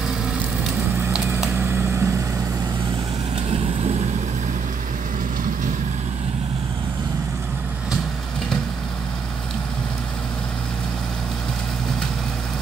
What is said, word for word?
(no speech)